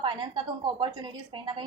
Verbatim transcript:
finance का तो उनको अपॉर्चुनिटीज़ कहीं ना कहीं